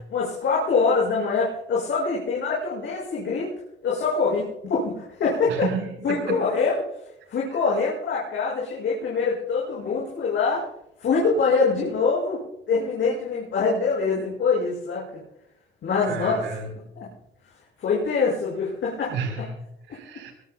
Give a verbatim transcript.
umas quatro horas da manhã, eu só gritei, na hora que eu dei esse grito, eu só corri. fui correndo, fui correndo para casa, cheguei primeiro que todo mundo, fui lá, fui no banheiro de novo, terminei de limpar, beleza, e foi isso, saca? Mas, é, nossa, foi tenso, viu?